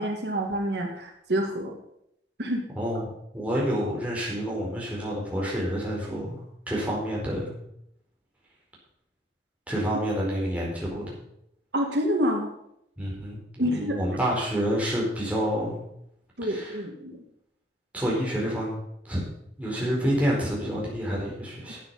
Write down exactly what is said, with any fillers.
电信号方面结合。哦，我有认识一个我们学校的博士，也是在做这方面的这方面的那个研究的。哦，真的吗？嗯哼，你是我们大学是比较对，嗯。做医学这方，尤其是微电子比较厉害的一个学校。